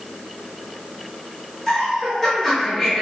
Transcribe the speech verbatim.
(no speech)